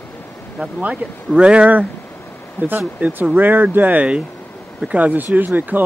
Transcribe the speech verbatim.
Nothing like it. Rare. It's, it's a rare day because it's usually cold.